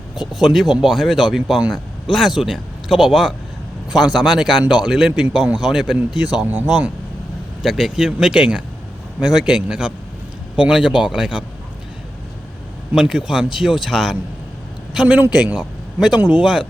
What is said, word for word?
คนที่ผมบอกให้ไปเดาะปิงปองอ่ะล่าสุดเนี่ยเขาบอกว่าความสามารถในการเดาะหรือเล่นปิงปองของเขาเนี่ยเป็นที่สองของห้องจากเด็กที่ไม่เก่งอ่ะไม่ค่อยเก่งนะครับผมกำลังจะบอกอะไรครับมันคือความเชี่ยวชาญท่านไม่ต้องเก่งหรอกไม่ต้องรู้ว่า